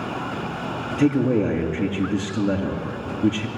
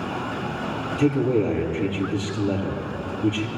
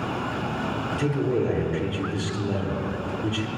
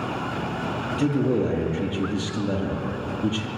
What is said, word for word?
Take away, Iron Trade, you this stiletto, which